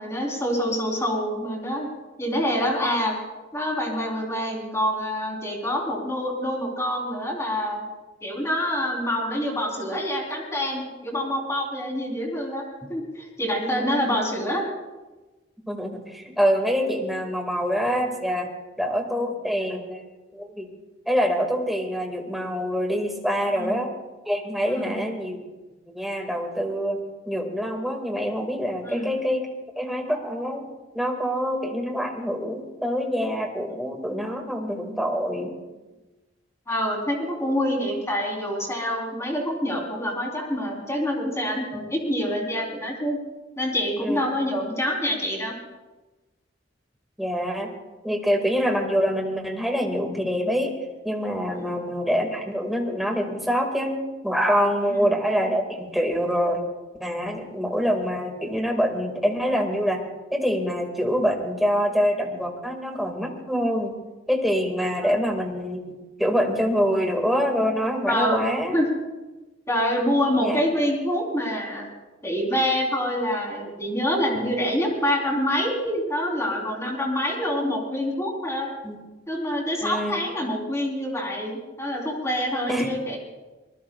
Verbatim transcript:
Rồi nó xù, xù, xù, xù mà nó nhìn nó hề lắm. À, nó vàng vàng vàng vàng, còn à, chị có một nuôi, nuôi một con nữa là kiểu nó màu nó như bò sữa nha, cánh ten kiểu bông bông bông nha, nhìn dễ thương lắm. Chị đặt tên nó là bò sữa. Ừ, mấy cái chuyện mà màu màu đó dạ, đỡ tốn tiền, ấy là đỡ tốn tiền à, nhuộm màu rồi đi spa rồi đó. Em thấy hả nhiều nha đầu tư nhuộm lông á, nhưng mà em không biết là cái cái cái cái hóa chất đó nó có kiểu như nó có ảnh hưởng tới da của tụi nó không thì cũng tội. Ờ, thấy cái thuốc cũng nguy hiểm, tại dù sao mấy cái thuốc nhuộm cũng là hóa chất mà chắc nó cũng sẽ ảnh hưởng ít nhiều lên da của nó chứ, nên chị cũng Ừ. đâu có nhuộm chót nhà chị đâu. Dạ, thì kiểu, kiểu như là mặc dù là mình mình thấy là nhuộm thì đẹp ấy, nhưng mà mà, mà để mà ảnh hưởng đến tụi nó thì cũng sót chứ. Một con mua đã là đã tiền triệu rồi, mà mỗi lần mà kiểu như nó bệnh em thấy là như là cái tiền mà chữa bệnh cho cho động vật á nó còn mắc hơn cái tiền mà để mà mình chữa bệnh cho người nữa, rồi nói không phải nó Ờ, quá. Trời mua một Dạ. cái viên thuốc mà thị ve thôi là chị nhớ là như rẻ nhất ba trăm mấy, có loại còn năm trăm mấy luôn một viên thuốc thôi. Cứ tới sáu Ừ. tháng là một viên như vậy, đó là thuốc ve thôi chứ chị.